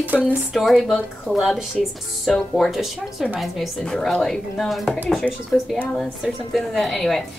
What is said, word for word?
From the Storybook Club, she's so gorgeous. She almost reminds me of Cinderella, even though I'm pretty sure she's supposed to be Alice or something like that. Anyway,